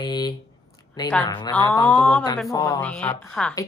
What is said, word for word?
ในในหนังนะฮะตอนกระบวนการฟอกครับ